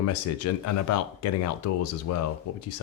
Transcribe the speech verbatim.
message and, and about getting outdoors as well, what would you say?